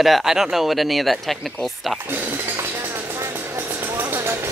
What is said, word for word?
But uh, I don't know what any of that technical stuff means.